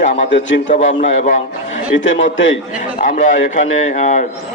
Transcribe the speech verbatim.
আমাদের চিন্তা ভাবনা এবং ইতিমধ্যেই আমরা এখানে